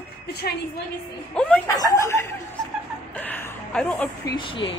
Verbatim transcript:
The Chinese legacy. Oh my god! I don't appreciate